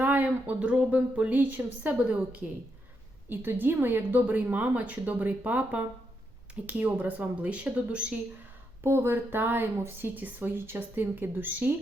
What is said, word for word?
одробимо, полічимо, все буде окей. І тоді ми, як добрий мама чи добрий папа, який образ вам ближче до душі, повертаємо всі ті свої частинки душі